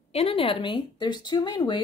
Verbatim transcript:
In anatomy, there's two main ways